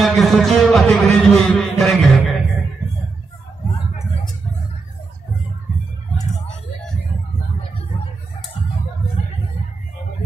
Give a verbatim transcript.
के सचिव अतिग्रज हुई करेंगे।